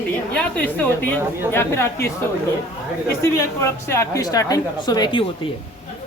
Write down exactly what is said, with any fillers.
या तो इससे होती है या फिर आपकी इससे होती है। इससे भी एक प्रोडक्ट से आपकी स्टार्टिंग सुबह की होती है।